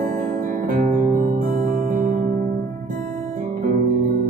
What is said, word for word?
(no speech)